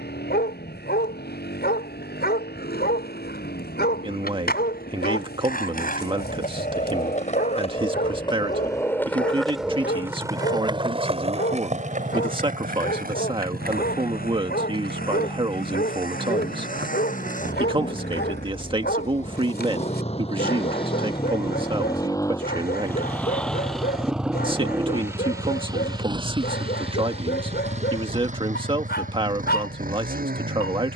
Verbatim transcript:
In way, he gave the cognomen of Germanicus to him and his prosperity. He concluded treaties with foreign princes in the Forum, with the sacrifice of a sow and the form of words used by the heralds in former times. He confiscated the estates of all freed men who presumed to take upon themselves the equestrian rank. Sit between the two consuls upon the seats of the tribunes, he reserved for himself the power of granting license to travel out